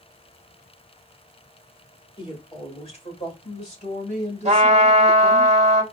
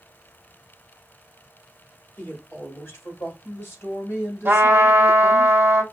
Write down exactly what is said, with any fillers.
He had almost forgotten the stormy and decidedly